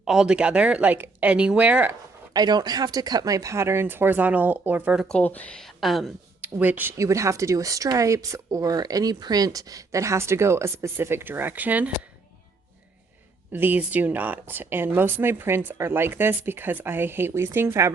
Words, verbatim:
altogether, like anywhere. I don't have to cut my patterns horizontal or vertical, um, which you would have to do with stripes or any print that has to go a specific direction. These do not. And most of my prints are like this because I hate wasting fabric.